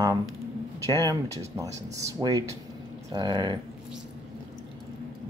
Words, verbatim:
um, jam, which is nice and sweet. So